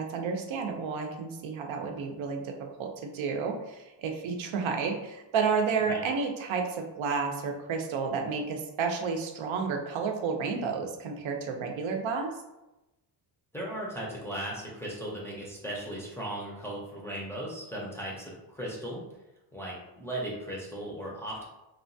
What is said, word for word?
That's understandable. I can see how that would be really difficult to do if you tried. But are there Right. any types of glass or crystal that make especially strong or colorful rainbows compared to regular glass? There are types of glass or crystal that make especially strong or colorful rainbows. Some types of crystal, like leaded crystal or optical